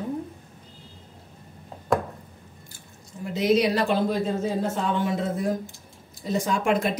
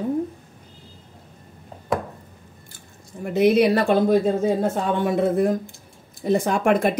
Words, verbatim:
நம்ம டெய்லி என்ன குழம்பு வைக்கிறது, என்ன சாதம் பண்ணுறது, இல்லை சாப்பாடு கட்டி